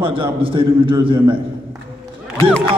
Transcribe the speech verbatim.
My job with the state of New Jersey and Mac. This